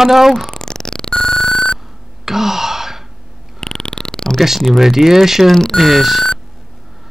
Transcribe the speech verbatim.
Oh no! God. I'm guessing your radiation is